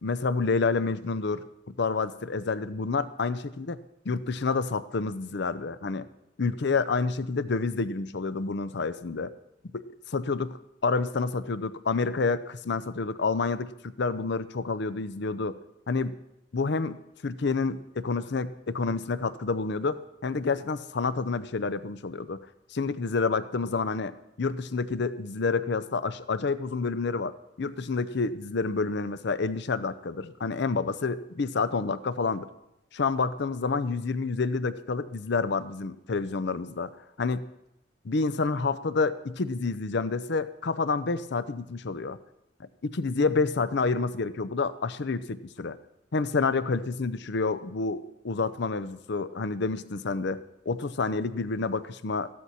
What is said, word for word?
Mesela bu Leyla ile Mecnun'dur, Kurtlar Vadisi'dir, Ezel'dir. Bunlar aynı şekilde yurt dışına da sattığımız dizilerdi. Hani ülkeye aynı şekilde döviz de girmiş oluyordu bunun sayesinde. B- Satıyorduk, Arabistan'a satıyorduk, Amerika'ya kısmen satıyorduk. Almanya'daki Türkler bunları çok alıyordu, izliyordu. Hani bu hem Türkiye'nin ekonomisine, ekonomisine katkıda bulunuyordu hem de gerçekten sanat adına bir şeyler yapılmış oluyordu. Şimdiki dizilere baktığımız zaman hani yurt dışındaki de dizilere kıyasla aş- acayip uzun bölümleri var. Yurt dışındaki dizilerin bölümleri mesela ellişer dakikadır. Hani en babası bir saat on dakika falandır. Şu an baktığımız zaman yüz yirmi yüz elli dakikalık diziler var bizim televizyonlarımızda. Hani bir insanın haftada iki dizi izleyeceğim dese kafadan beş saati gitmiş oluyor. İki diziye beş saatini ayırması gerekiyor. Bu da aşırı yüksek bir süre. Hem senaryo kalitesini düşürüyor bu uzatma mevzusu. Hani demiştin sen de otuz saniyelik birbirine bakışma